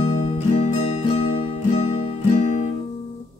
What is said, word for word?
(no speech)